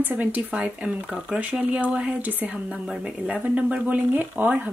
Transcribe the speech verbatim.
seventy five M M का crochet लिया हुआ है जिसे हम नंबर में इलेवन नंबर बोलेंगे और हम